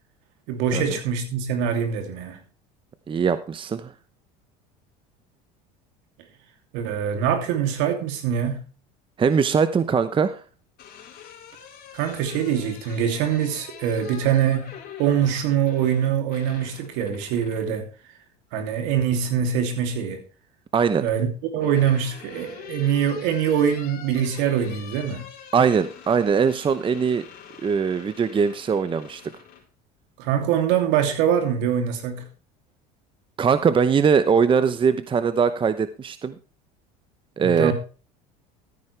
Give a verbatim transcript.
Bir boşa Yani çıkmıştım, seni arayayım dedim ya. iyi yapmışsın. Ee, Ne yapıyorsun? Müsait misin ya? Hem müsaitim kanka. Kanka şey diyecektim. Geçen biz e, bir tane olmuş mu oyunu oynamıştık ya. Şey böyle hani en iyisini seçme şeyi. Aynen. Ee, oynamıştık. E, En iyi, en iyi oyun bilgisayar oyunuydu değil mi? Aynen. Aynen. En son en iyi e, video games'e oynamıştık. Kanka ondan başka var mı? Bir oynasak. Kanka ben yine oynarız diye bir tane daha kaydetmiştim. Ee, Ondan.